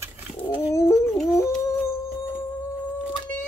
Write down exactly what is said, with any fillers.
Ooh.